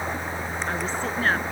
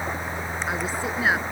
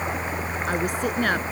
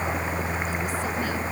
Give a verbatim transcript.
I was sitting up